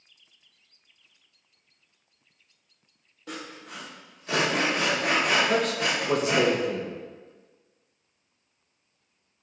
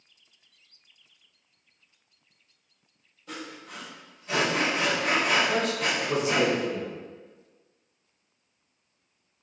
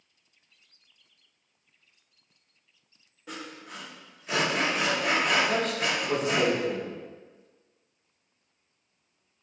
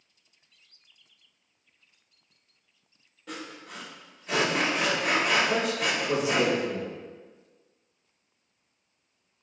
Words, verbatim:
Touch was scary for me.